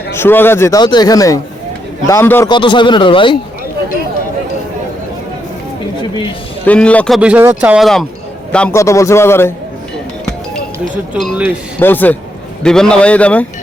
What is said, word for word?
সুয়াগাছি, তাও তো এখানে দাম দর কত চাইবেন এটার ভাই? তিন লক্ষ বিশ হাজার চাওয়া দাম। দাম কত বলছে বাজারে? দুইশো চল্লিশ বলছে। দিবেন না ভাই এই দামে?